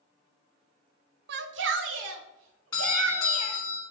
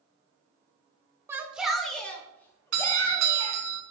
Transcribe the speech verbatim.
I'll kill you! Get out of here!